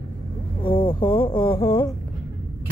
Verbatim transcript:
Uh-huh, uh-huh.